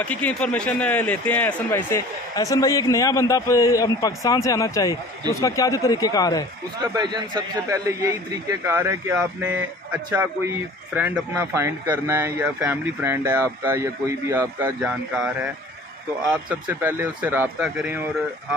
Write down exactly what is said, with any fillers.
बाकी की इन्फॉर्मेशन लेते हैं एहसन भाई से। एहसन भाई, एक नया बंदा पाकिस्तान से आना चाहे तो उसका क्या जो तरीक़ेकार है? उसका भाईजान सबसे पहले यही तरीक़ेकार है कि आपने अच्छा कोई फ्रेंड अपना फाइंड करना है, या फैमिली फ्रेंड है आपका या कोई भी आपका जानकार है, तो आप सबसे पहले उससे रब्ता करें और